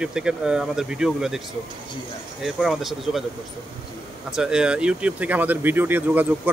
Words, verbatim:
YouTube থেকে আমাদের ভিডিওগুলো দেখছো, জি হ্যাঁ, এরপর আমাদের সাথে যোগাযোগ করছো। আচ্ছা, ইউটিউব থেকে আমাদের ভিডিও দিয়ে যোগাযোগ